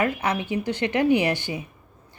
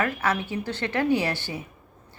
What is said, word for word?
আর আমি কিন্তু সেটা নিয়ে আসি।